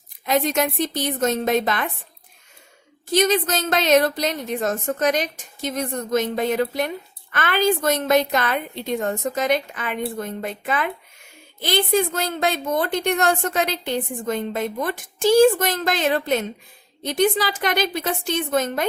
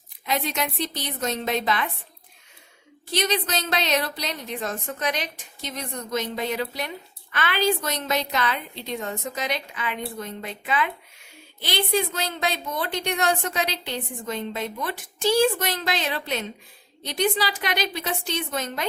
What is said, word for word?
As you can see, P is going by bus. Q is going by aeroplane, it is also correct. Q is going by aeroplane. R is going by car, it is also correct. R is going by car. S is going by boat, it is also correct. S is going by boat. T is going by aeroplane. It is not correct because T is going by